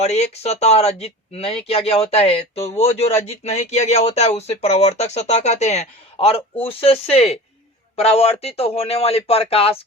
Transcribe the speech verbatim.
और एक सतह रजित नहीं किया गया होता है तो वो जो रजित नहीं किया गया होता है उसे परावर्तक सतह कहते हैं। और उससे परावर्तित तो होने वाली प्रकाश